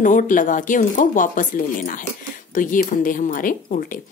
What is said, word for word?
Note लगा के उनको वापस ले लेना है। तो ये फंदे हमारे उल्टे।